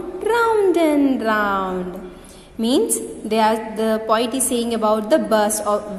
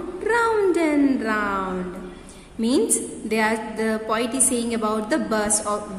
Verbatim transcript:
round and round. Means they are, the poet is saying about the bus of